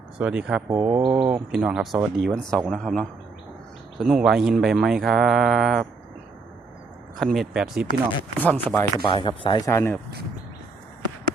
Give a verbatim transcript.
สวัสดีครับผมพี่น้องครับสวัสดีวันเสาร์นะครับเนาะสนุกวายหินใบไม้ครับคันเมตรแปดสิบพี่น้องฟังสบายสบายครับสายชาเนิบ